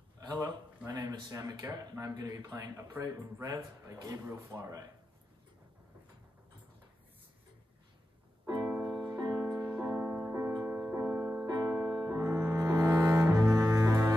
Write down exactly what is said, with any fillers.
Hello, my name is Sam McCarrett, and I'm going to be playing Après un rêve by Gabriel Fauré.